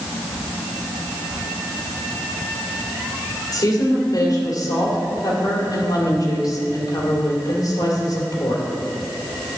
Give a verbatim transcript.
Season the fish with salt, pepper, and lemon juice and cover with thin slices of pork.